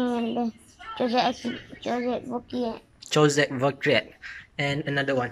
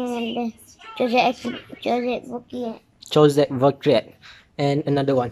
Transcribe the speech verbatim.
And Joseph Joseph Vokiet. Joseph Vokiet. And another one.